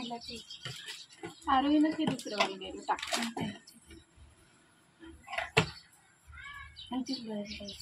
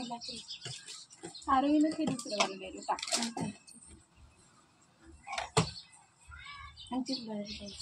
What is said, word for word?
आरोहीनं ते दुसरं गेलो टाक